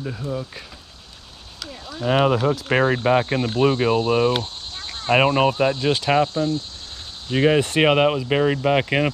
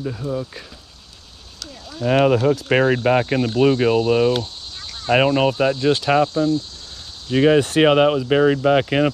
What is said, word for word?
The hook. Now the hook's buried back in the bluegill though. I don't know if that just happened. Did you guys see how that was buried back in?